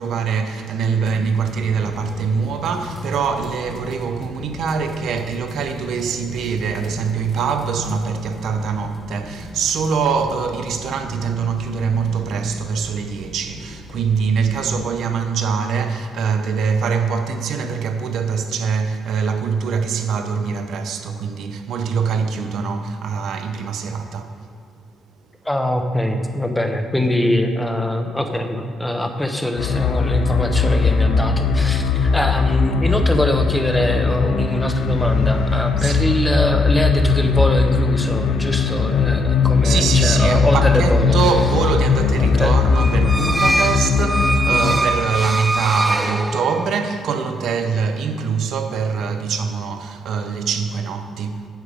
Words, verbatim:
Nel, nei quartieri della parte nuova, però le volevo comunicare che i locali dove si beve, ad esempio i pub, sono aperti a tarda notte, solo eh, i ristoranti tendono a chiudere molto presto, verso le dieci, quindi nel caso voglia mangiare eh, deve fare un po' attenzione, perché a Budapest c'è eh, la cultura che si va a dormire presto, quindi molti locali chiudono eh, in prima serata. Ah, ok, va bene, quindi eh, ok, eh, apprezzo l'estremo l'informazione che mi ha dato. Ehm, inoltre volevo chiedere eh, un'altra domanda. Eh, per il, lei ha detto che il volo è incluso, giusto? Eh, Sì, come, sì, cioè, sì, è un oltre del volo. pacchetto volo di andata e Ok. ritorno per Budapest eh, per la metà di ottobre, con l'hotel incluso per, diciamo, eh, le cinque notti.